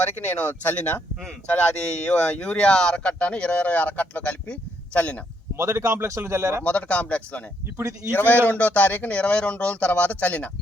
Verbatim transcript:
వరకు నేను చల్లిన చల్లి అది యూరియా అరకట్ట అని ఇరవై ఇరవై అరకట్టలో కలిపి చల్లిన. మొదటి కాంప్లెక్స్ లో చల్లారా? మొదటి కాంప్లెక్స్ లోనే. ఇప్పుడు ఇరవై రెండో తారీఖున ఇరవై రెండు రోజుల తర్వాత చల్లిన.